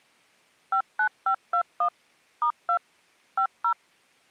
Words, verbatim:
(no speech)